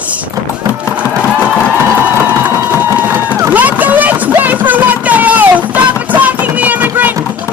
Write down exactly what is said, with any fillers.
Let the rich pay for what they owe. Stop attacking the immigrant